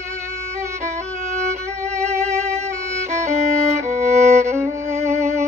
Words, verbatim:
(no speech)